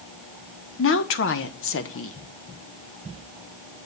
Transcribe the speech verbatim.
"Now try it," said he.